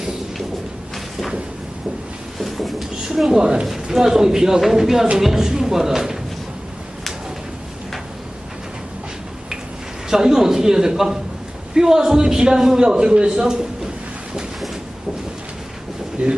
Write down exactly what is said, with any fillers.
수를 구하라. B화성이 B하고 B화성의 수를 구하라. 자, 이건 어떻게 해야 될까? B화성이 B라는 걸 우리가 어떻게 구했어?